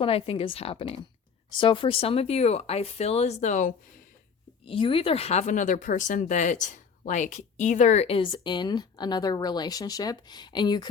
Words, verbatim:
what I think is happening. So for some of you, I feel as though you either have another person that like either is in another relationship and you could